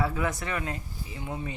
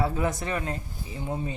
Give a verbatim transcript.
આ ગ્લાસ રહ્યો ને એ મમ્મી